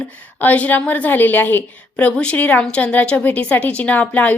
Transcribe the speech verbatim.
अजरामर झालेले आहे. प्रभू श्री रामचंद्राच्या भेटीसाठी जिने आपलं